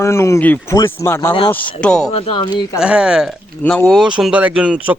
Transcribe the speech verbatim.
নুঙ্গি ফুল smart, মাথা নষ্ট। হ্যাঁ না, ও সুন্দর একজন চোখ